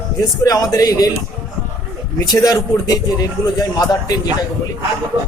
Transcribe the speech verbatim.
বিশেষ করে আমাদের এই রেল মিছেদার উপর দিয়ে যে রেলগুলো যায়, মাদার ট্রেন যেটাকে বলি,